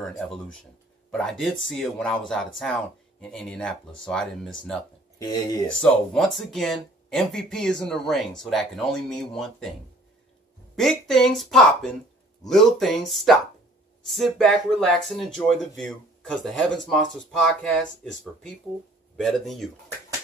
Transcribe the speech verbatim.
and evolution. But I did see it when I was out of town in Indianapolis, so I didn't miss nothing. Yeah, yeah. So once again, M V P is in the ring, so that can only mean one thing. Big things popping, little things stopping. Sit back, relax, and enjoy the view, because the Heavens Monsters podcast is for people better than you.